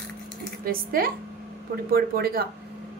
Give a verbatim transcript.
వేస్తే పొడి పొడి పొడిగా